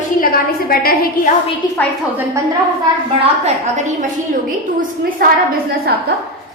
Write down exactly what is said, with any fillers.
machine लगाने से better है कि आप पचासी हज़ार पंद्रह हजार बढ़ाकर अगर ये मशीन लोगे तो उसमें सारा बिजनेस आपका